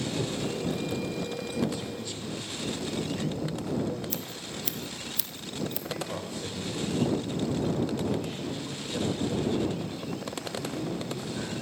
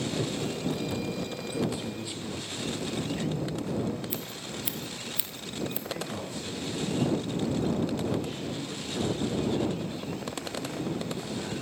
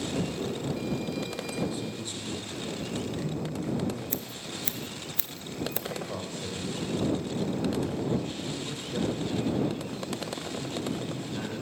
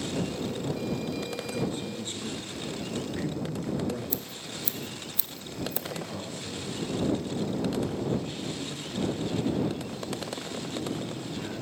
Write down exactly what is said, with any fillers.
Girls in this group. The people of what? People.